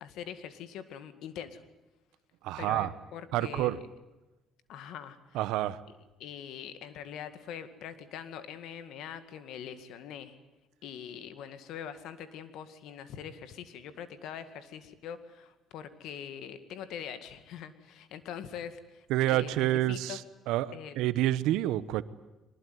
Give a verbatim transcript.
hacer ejercicio, pero intenso. Ajá, pero porque, hardcore. Ajá. Ajá. Y, y en realidad fue practicando M M A que me lesioné. Y bueno, estuve bastante tiempo sin hacer ejercicio. Yo practicaba ejercicio porque tengo T D A H. Entonces... ¿T D A H eh, es uh, eh, A D H D o cuál?